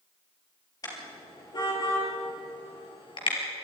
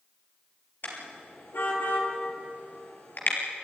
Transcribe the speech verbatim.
(no speech)